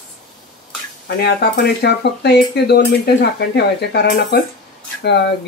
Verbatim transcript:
आणि आता आपण याच्यावर फक्त एक ते दोन मिनिटं झाकण ठेवायचे, कारण आपण